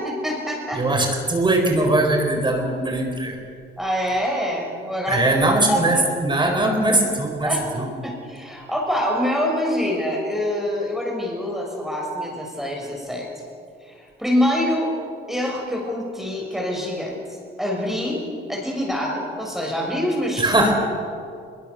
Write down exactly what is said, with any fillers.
Eu acho que tu é que não vais acreditar no primeiro emprego. Ah, é? Agora é, não, mas começa, não, não, começa tu, começa tu. Opa, o meu, imagina, eu era miúda, sei lá, se tinha dezasseis, dezassete. Primeiro erro que eu cometi, que era gigante, abri atividade, ou seja, abri os meus